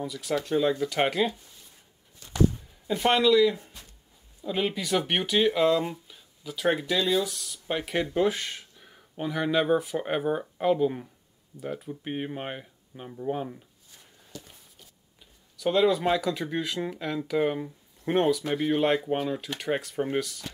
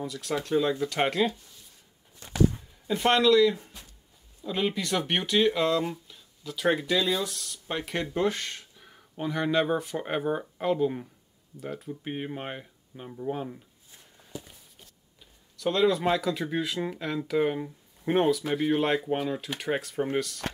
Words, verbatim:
Sounds exactly like the title. And finally, a little piece of beauty, um, the track Delius by Kate Bush on her Never Forever album. That would be my number one. So that was my contribution, and um, who knows, maybe you like one or two tracks from this